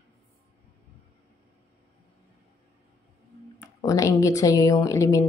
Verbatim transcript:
O nainggit sa'yo yung eliminate